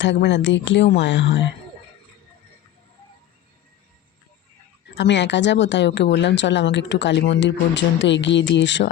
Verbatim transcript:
থাকবে না, দেখলেও মায়া হয়। আমি একা যাব, তাই ওকে বললাম চল আমাকে একটু কালী মন্দির পর্যন্ত এগিয়ে দিয়ে এসো।